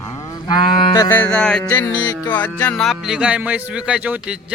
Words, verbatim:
तसेच ज्यांनी किंवा ज्यांना आपली गाय म्हैस विकायची होती,